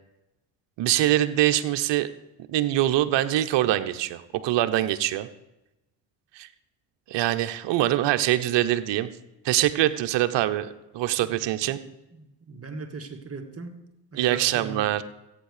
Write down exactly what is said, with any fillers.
Bir şeylerin değişmesinin yolu bence ilk oradan geçiyor. Okullardan geçiyor. Yani umarım her şey düzelir diyeyim. Teşekkür ettim Sedat abi hoş sohbetin için. Ben de teşekkür ettim. İyi Hayırlı akşamlar. akşamlar.